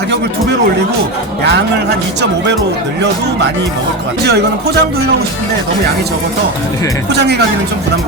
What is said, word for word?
가격을 두 배로 올리고 양을 한 이 점 오 배로 늘려도 많이 먹을 것 같아요. 이거는 포장도 해가고 싶은데 너무 양이 적어서 포장해 가기는 좀 부담.